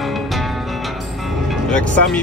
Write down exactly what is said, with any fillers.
Jak sami